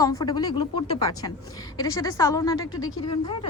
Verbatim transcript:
Comfortably এগুলো পড়তে পারছেন। এটার সাথে সালোয়ারটা একটু দেখিয়ে দিবেন ভাই। এটা